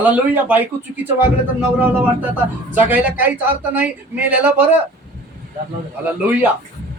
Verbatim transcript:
Hallelujah. बायको चुकीचं वागलं तर नवऱ्याला वाटतं आता जगायला काहीच अर्थ नाही, मेलेला बरं. हालेलुया.